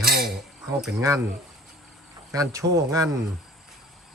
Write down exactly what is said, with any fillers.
เฮาเฮาเป็นงานงานโชว์งาน